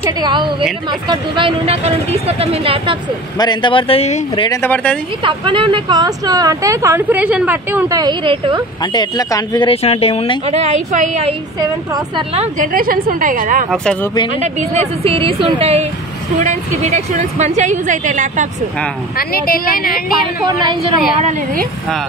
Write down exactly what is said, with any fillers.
Dubai నుండి అక్కడ తీసుకొస్తాం మేము ల్యాప్టాప్స్. మరి ఎంత పడుతుంది రేట్? ఎంత పడుతుంది? తక్కువనే ఉన్నాయి కాస్ట్, అంటే కాన్ఫిగరేషన్ బట్టి ఉంటాయి రేటు. అంటే ఎట్లా కాన్ఫిగరేషన్ అంటే ఏమున్నాయి? అంటే I five I seven processor law generations ఉంటాయి కదా, ఒకసారి చూపించండి. అంటే బిజినెస్ సిరీస్ ఉంటాయి, స్టూడెంట్స్ కి బీటెక్ స్టూడెంట్స్ మంచిగా యూజ్ అవుతాయి ల్యాప్టాప్స్ అన్ని. డెల్ నైన్ జీరో మోడల్ ఇది.